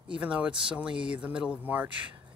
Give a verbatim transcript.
Even though it's only the middle of March,